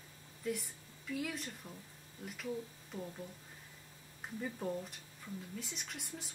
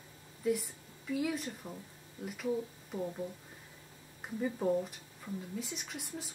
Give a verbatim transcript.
This beautiful little bauble can be bought from the Missus Christmas